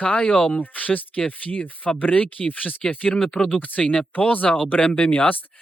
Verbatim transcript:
zamykają wszystkie fi- fabryki, wszystkie firmy produkcyjne poza obręby miast,